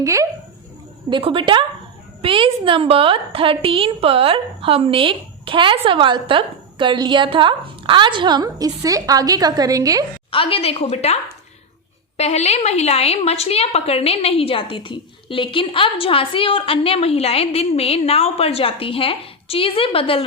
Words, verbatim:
देखो बेटा page number thirteen पर हमने ख सवाल तक कर लिया था। आज हम इससे आगे का करेंगे। आगे देखो बेटा, पहले महिलाएं मछलियां पकड़ने नहीं जाती थी, लेकिन अब झांसी और अन्य महिलाएं दिन में नाव पर जाती हैं। चीजें बदल